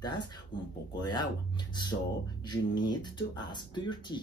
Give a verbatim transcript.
necesitas un poco de agua. So, you need to ask to your teacher.